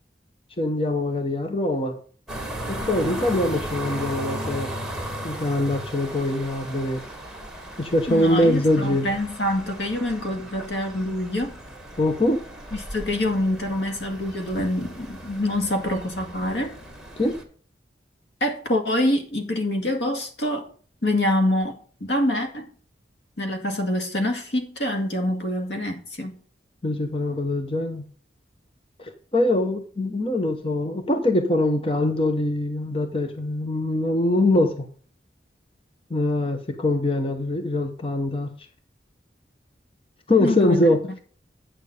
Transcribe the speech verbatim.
Ci andiamo magari a Roma e poi ricadiamoci e andiamo se per andarcene poi a Venezia. E ci facciamo un No, io mezzo stavo giro. pensando che io vengo da te a luglio, Mhm. visto che io ho un intero mese a luglio dove n- non saprò cosa fare, Sì? e poi i primi di agosto veniamo da me, nella casa dove sto in affitto, e andiamo poi a Venezia. Invece fare una cosa del genere. Ma io non lo so, a parte che farà un caldo lì da te, cioè, non, non lo so eh, se conviene in realtà andarci. Nel Non senso, conviene.